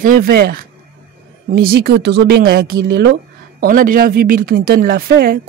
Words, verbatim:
revers musique tozo benga ya kilelo. On a déjà vu Bill Clinton l'a fait